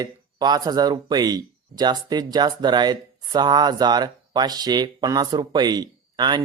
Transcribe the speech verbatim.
पाच हजार रुपये. जास्तीत जास्त दर आहेत सहा हजार पाचशे पन्नास रुपये आणि